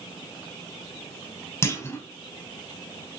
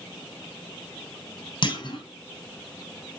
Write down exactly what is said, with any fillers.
(no speech)